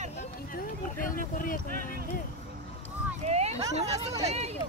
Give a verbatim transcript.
Itu mobilnya Korea punya anda.